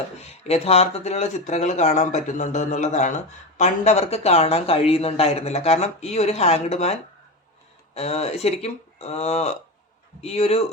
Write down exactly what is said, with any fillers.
യഥാർത്ഥത്തിലുള്ള ചിത്രങ്ങൾ കാണാൻ പറ്റുന്നുണ്ട് എന്നുള്ളതാണ് പണ്ടവർക്ക് കാണാൻ കഴിയുന്നുണ്ടായിരുന്നില്ല. കാരണം ഈ ഒരു ഹാങ്ഡ് മാൻ ശരിക്കും ഈ ഒരു